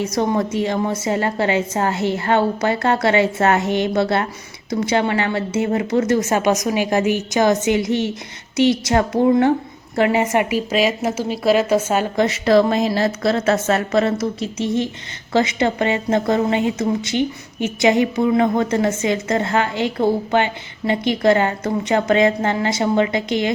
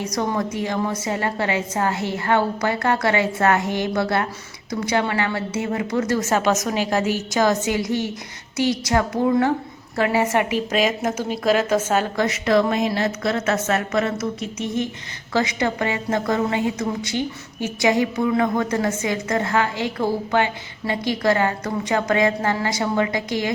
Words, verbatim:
सोमवती अमावस्याला करायचा आहे. हा उपाय का करायचा आहे बघा. तुमच्या मनामध्ये भरपूर दिवसापासून एखादी इच्छा असेल, ही ती इच्छा पूर्ण करण्यासाठी प्रयत्न तुम्ही करत असाल, कष्ट मेहनत करत असाल, परंतु कितीही कष्ट प्रयत्न करूनही तुमची इच्छाही पूर्ण होत नसेल तर हा एक उपाय नक्की करा. तुमच्या प्रयत्नांना शंभर टक्के यश